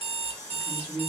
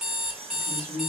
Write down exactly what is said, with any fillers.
Comes